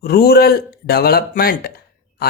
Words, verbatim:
rural development